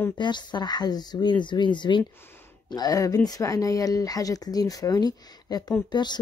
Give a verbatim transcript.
كومبير الصراحه زوين زوين زوين. آه بالنسبه انايا الحاجات اللي نفعوني بومبيرس